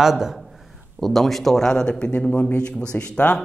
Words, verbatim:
ou dar uma estourada, dependendo do ambiente que você está,